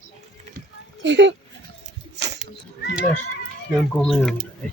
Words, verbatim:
Kemudian komen.